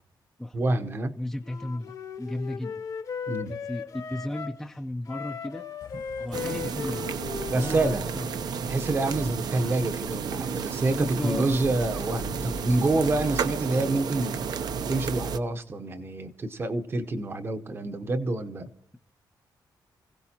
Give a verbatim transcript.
ها. الميوزك بتاعتها جامده جدا، مم. بس الديزاين بتاعها من بره كده هو حاجه غساله، تحس ان هي عامله زي الثلاجه كده ولا حاجه، بس هي كتكنولوجيا واحده. من جوه بقى انا سمعت ان هي ممكن تمشي لوحدها اصلا، يعني بتتساق وبتركن لوحدها والكلام ده بجد ولا؟